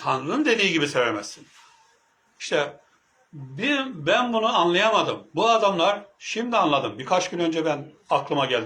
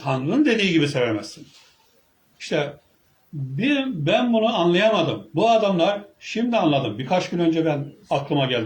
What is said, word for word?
Tanrı'nın dediği gibi sevemezsin. İşte bir, ben bunu anlayamadım. Bu adamlar, şimdi anladım. Birkaç gün önce ben aklıma geldi.